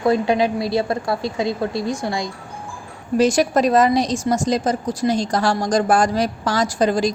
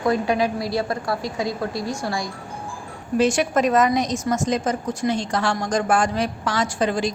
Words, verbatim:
को internet media पर काफ़ी खरी खोटी भी सुनाई। बेशक परिवार ने इस मसले पर कुछ नहीं कहा, मगर बाद में पाँच फरवरी